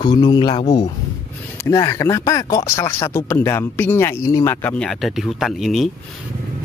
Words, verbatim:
Gunung Lawu. Nah, kenapa kok salah satu pendampingnya ini makamnya ada di hutan ini?